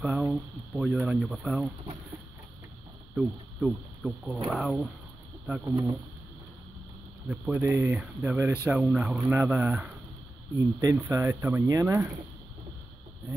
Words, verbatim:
pasado, el pollo del año pasado. Tú, tú, tú colorado. Está como después de, de haber echado una jornada intensa esta mañana.